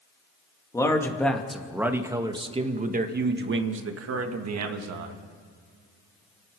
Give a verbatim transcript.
Large bats of ruddy color skimmed with their huge wings the current of the Amazon.